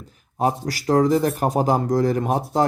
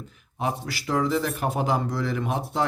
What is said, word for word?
altmış dörde de kafadan bölerim. Hatta